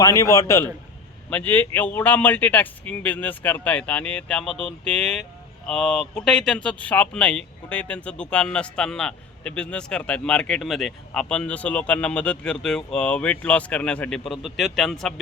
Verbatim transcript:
पाणी बॉटल म्हणजे एवढा मल्टीटास्किंग बिझनेस करतायत आणि त्यामधून ते कुठेही त्यांचं शॉप नाही, कुठेही त्यांचं दुकान नसताना ते बिझनेस करतायत मार्केटमध्ये. आपण जसं लोकांना मदत करतोय वेट लॉस करण्यासाठी, परंतु ते त्यांचा